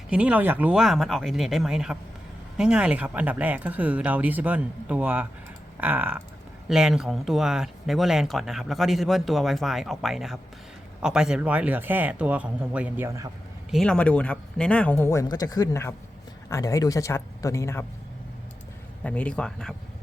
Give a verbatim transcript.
ทีนี้เราอยากรู้ว่ามันออกอินเทอร์เน็ตได้ไหมนะครับง่ายๆเลยครับอันดับแรกก็คือเรา disable ตัวอ่า แลน ของตัว driver แลน ก่อนนะครับแล้วก็ disable ตัว Wi-Fi ออกไปนะครับออกไปเสร็จเรียบร้อยเหลือแค่ตัวของ Huawei อย่างเดียวนะครับทีนี้เรามาดูนะครับในหน้าของ Huawei มันก็จะขึ้นนะครับอ่าเดี๋ยวให้ดูชัดๆตัวนี้นะครับแบบนี้ดีกว่านะครับ